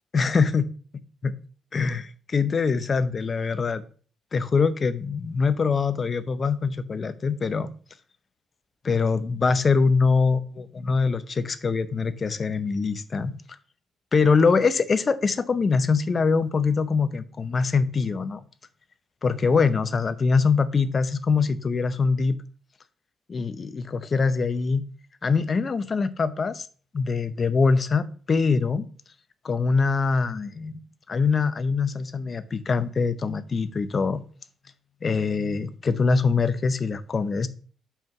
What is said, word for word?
Qué interesante, la verdad. Te juro que no he probado todavía papas con chocolate, pero, pero va a ser uno, uno de los checks que voy a tener que hacer en mi lista. Pero lo, es, esa, esa combinación sí la veo un poquito como que con más sentido, ¿no? Porque bueno, o sea, al final son papitas, es como si tuvieras un dip y, y- y cogieras de ahí. A mí, a mí me gustan las papas de, de bolsa, pero con una, eh, hay una, hay una salsa media picante de tomatito y todo, eh, que tú la sumerges y las comes.